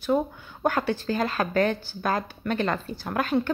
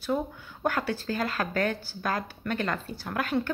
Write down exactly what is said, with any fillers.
وحطيت فيها الحبات بعد ما قلعتيتهم. راح نكمل